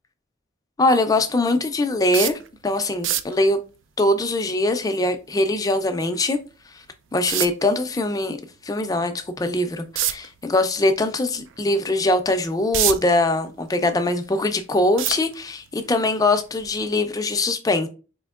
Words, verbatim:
Olha, eu gosto muito de ler, então assim, eu leio todos os dias, reli- religiosamente. Gosto de ler tanto filme, filmes não, é, desculpa, livro. Eu gosto de ler tantos livros de autoajuda, uma pegada mais um pouco de coach, e também gosto de livros de suspense.